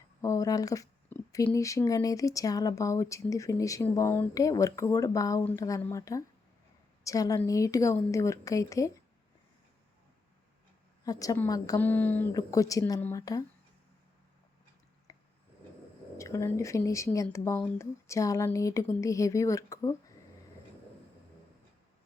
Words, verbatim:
ఓవరాల్గా ఫినిషింగ్ అనేది చాలా బాగా వచ్చింది. ఫినిషింగ్ బాగుంటే వర్క్ కూడా బాగుంటుంది అన్నమాట. చాలా నీట్గా ఉంది వర్క్ అయితే, అచ్చం మగ్గం లుక్ వచ్చిందనమాట. చూడండి ఫినిషింగ్ ఎంత బాగుందో, చాలా నీట్గా ఉంది. Heavy work,